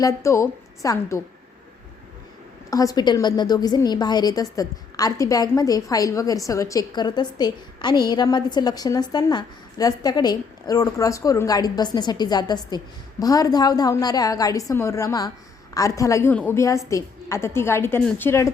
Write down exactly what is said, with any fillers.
तो सांगतो. हॉस्पिटलमधनं दोघीजणी बाहेर येत असतात. आरती बॅगमध्ये फाईल वगैरे सगळं चेक करत असते आणि रमा तिचं लक्ष नसताना रस्त्याकडे रोड क्रॉस करून गाडीत बसण्यासाठी जात असते. भर धाव धावणाऱ्या गाडीसमोर रमा अर्थाला घेऊन उभी असते. आता ती गाडी त्यांना चिरड